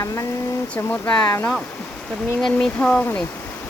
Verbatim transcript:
มันสมมติว่าเนาะมันมีเงินมีทองนี่